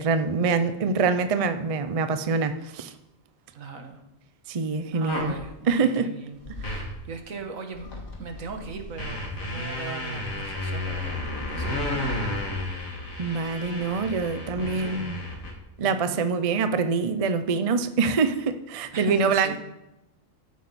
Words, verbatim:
me, realmente me, me, me apasiona. Claro. Sí, es genial. Ah, okay. Yo es que, oye, me tengo que ir, pero... Vale, no, yo también la pasé muy bien, aprendí de los vinos, del vino blanco.